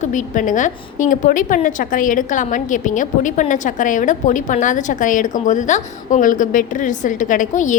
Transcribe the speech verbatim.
Beat பண்ணுங்கள். நீங்கள் பொடி பண்ண சர்க்கரை எடுக்கலாமான்னு கேட்பீங்க. பொடி பண்ண சர்க்கரையை விட பொடி பண்ணாத சர்க்கரை எடுக்கும்போது தான் உங்களுக்கு பெட்டர் ரிசல்ட் கிடைக்கும்.